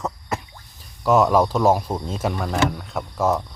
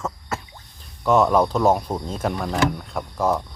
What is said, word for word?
ก็เราทดลองสูตรนี้กันมานานนะครับก็